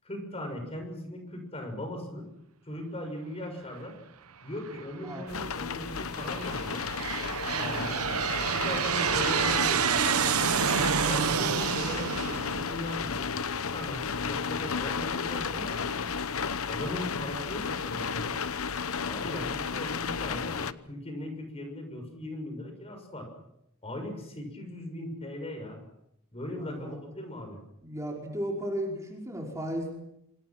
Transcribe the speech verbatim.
kırk tane kendisinin, kırk tane babasının, çocuklar yirmi yaşlarda, diyor ki onun evet. Türkiye'nin en kötü yerinde biliyorsun yirmi bin lira kirası var. Aylık sekiz yüz bin T L ya. Böyle bir rakam olabilir mi abi? Ya bir de o parayı düşünsene, faiz